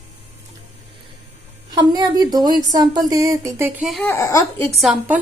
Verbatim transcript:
हमने अभी दो एग्जाम्पल दे देखे हैं। अब एग्जाम्पल